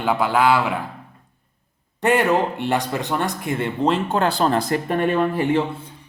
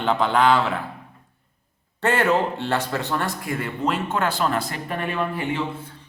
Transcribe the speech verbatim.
la palabra. Pero las personas que de buen corazón aceptan el evangelio